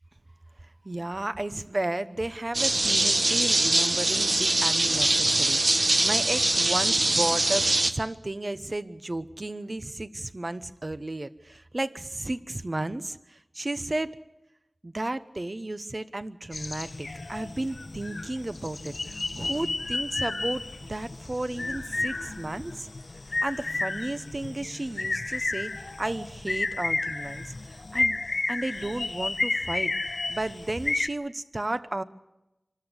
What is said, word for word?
Yeah, I swear they have a PhD in remembering the unnecessary. My ex once brought up something I said jokingly six months earlier. Like six months? She said, that day you said I'm dramatic. I've been thinking about it. Who thinks about that for even six months? And the funniest thing is she used to say, I hate arguments and and I don't want to fight. But then she would start arguing